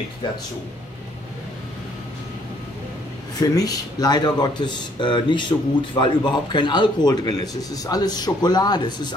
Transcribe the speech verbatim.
dazu. Für mich leider Gottes äh, nicht so gut, weil überhaupt kein Alkohol drin ist. Es ist alles Schokolade, es ist